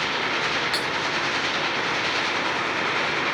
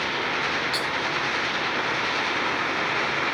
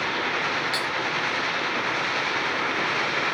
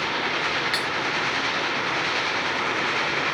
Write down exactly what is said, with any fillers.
(no speech)